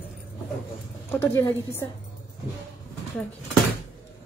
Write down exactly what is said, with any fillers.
Kota dia lagi bisa. Lagi.